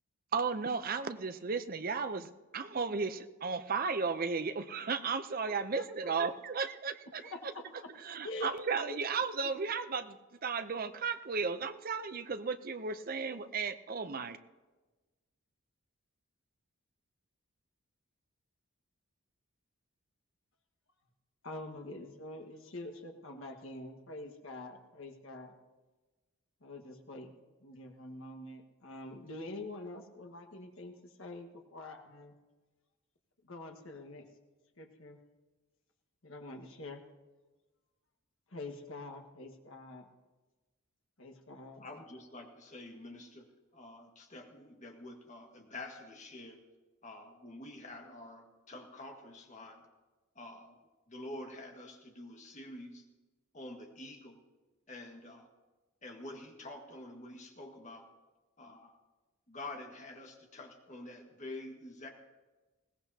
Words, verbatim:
Oh no, I was just listening. Y'all was I'm over here sh- on fire over here. I'm sorry I missed it all. I'm telling you, I was over here. I was about to start doing cartwheels. I'm telling you, because what you were saying, and oh my, Oh my goodness, room. It should she'll come back in. Praise God. Praise God. I'll just wait and give her a moment. Um, do anyone else would like anything to say before I um, go on to the next scripture that I wanted to share? Praise God. Praise God. Praise God. I would just like to say, Minister uh, Stephanie, that what uh, Ambassador shared uh, when we had our teleconference line, uh, the Lord had us to do a series on the eagle, and uh, and what He talked on and what He spoke about. Uh, God had had us to touch on that very exact